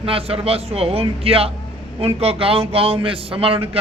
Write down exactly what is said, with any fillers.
अपना सर्वस्व होम किया, उनको गांव गांव में स्मरण कर